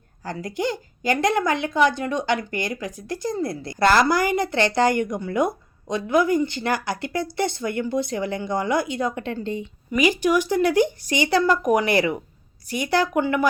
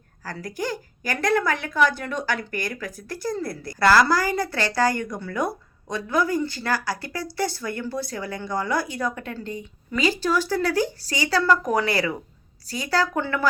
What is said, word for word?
అందుకే ఎండల మల్లికార్జునుడు అని పేరు ప్రసిద్ధి చెందింది. రామాయణ త్రేతాయుగంలో ఉద్భవించిన అతిపెద్ద స్వయంభూ శివలింగంలో ఇదొకటండి. మీరు చూస్తున్నది సీతమ్మ కోనేరు. సీతాకుండము